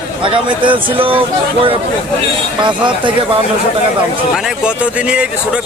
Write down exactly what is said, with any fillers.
আগামীতে ছিল পাঁচ হাজার থেকে বাউন্নশো টাকা দাম ছিল। মানে গত দিনই এই ছোট